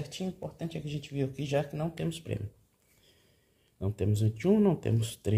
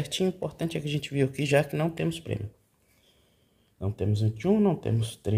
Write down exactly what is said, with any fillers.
O importante é que a gente viu aqui já que não temos prêmio. Não temos vinte e um, não temos trinta.